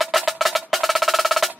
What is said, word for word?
(no speech)